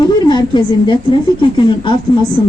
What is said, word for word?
Şehir merkezinde trafik yükünün artmasının